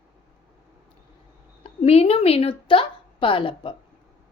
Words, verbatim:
മിനുമിനുത്ത palappam.